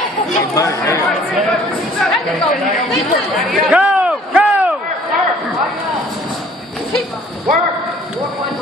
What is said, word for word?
Go! Go! Work!